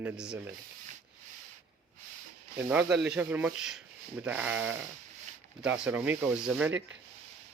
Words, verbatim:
نادي الزمالك. النهارده اللي شاف الماتش بتاع بتاع سيراميكا والزمالك